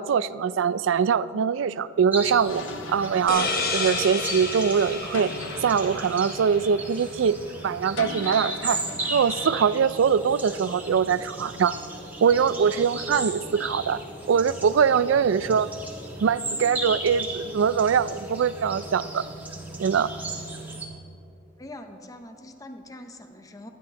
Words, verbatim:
做什么，想想一下我今天的日程。比如说上午啊，我要就是学习，中午有一个会，下午可能做一些 P P T， 晚上再去买点菜。当我思考这些所有的东西的时候，比如我在床上，我用我是用汉语思考的，我是不会用英语说 My schedule is 怎么怎么样，我不会这样想的，真的。没有，你知道吗？就是当你这样想的时候。